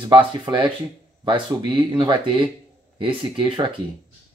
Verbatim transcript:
Esse baço de flash vai subir e não vai ter esse queixo aqui.